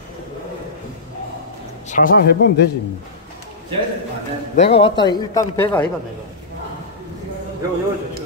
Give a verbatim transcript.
상상해보면 되지. 내가 왔다 일단 배가 아이가 내가. 이거 이거